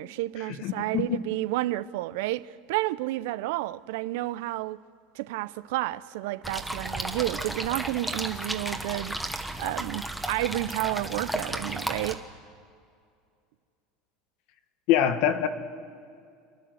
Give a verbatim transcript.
shaping our society to be wonderful, right? But I don't believe that at all. But I know how to pass the class, so like that's what I'm gonna do. But you're not getting any real good um, ivory tower work out of me, right? Yeah, that, that